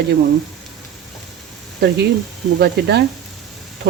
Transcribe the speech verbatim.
म्हणून. तर ही मुगाची डाळ